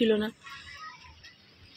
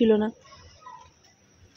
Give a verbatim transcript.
ছিল না।